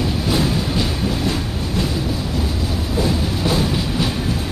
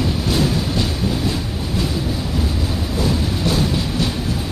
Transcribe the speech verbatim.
(no speech)